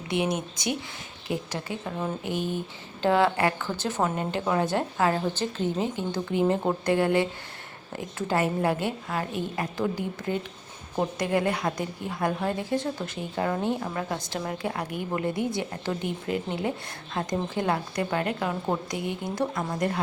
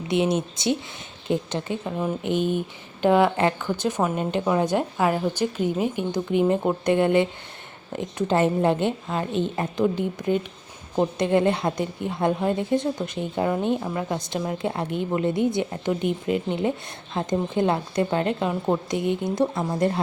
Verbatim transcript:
দিয়ে নিচ্ছি কেকটাকে, কারণ এইটা এক হচ্ছে ফন্ডেন্টে করা যায় আর হচ্ছে ক্রিমে, কিন্তু ক্রিমে করতে গেলে একটু টাইম লাগে, আর এই এত ডিপ রেড করতে গেলে হাতের কি হাল হয় দেখেছো তো। সেই কারণেই আমরা কাস্টমারকে আগেই বলে দিই যে এত ডিপ রেড নিলে হাতে মুখে লাগতে পারে, কারণ করতে গিয়ে কিন্তু আমাদের